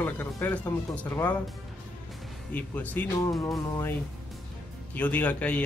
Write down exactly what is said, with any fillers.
La carretera está muy conservada y pues sí, no, no, no hay, yo diga que hay